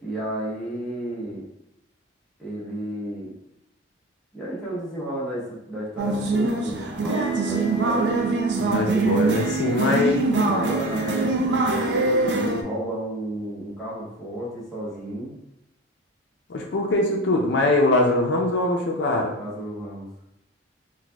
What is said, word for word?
E aí ele. E aí tem o desenrola da, da história assim. Mas é boa, assim, mas. Rouba um, um carro forte sozinho. Mas por que isso tudo? Mas é o Lázaro Ramos ou o Augusto Claro?